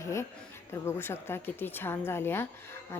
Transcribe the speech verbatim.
आहे. तर बघू शकता किती छान झाल्या.